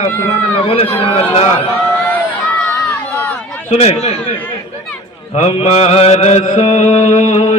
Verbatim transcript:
सुभान बोले सुभान अल्लाह। सुने हमारा